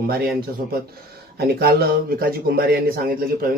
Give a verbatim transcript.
कुंभारे यांच्यासोबत. आणि काल विकासजी कुंभारे यांनी सांगितलं की प्रवीण